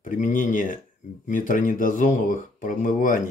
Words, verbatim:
применение метронидазоловых промываний.